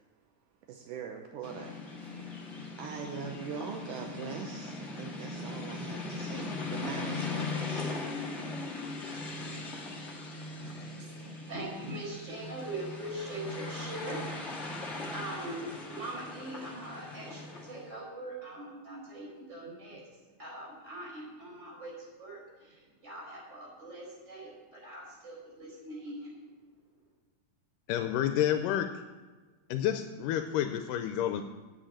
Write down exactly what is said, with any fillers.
It's very important. I love you all. God bless. I think that's all I have to say. Good night. Thank you, Miss Gina. We appreciate your share. Um, Mama E, I'm going to ask you to take over. Um, Dante, you can go next. Um, I am on my way to work. Y'all have a blessed day, but I'll still be listening in. Have a great day at work. And just real quick before you go to